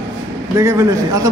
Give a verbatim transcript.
দেখে ফেলেছি। আচ্ছা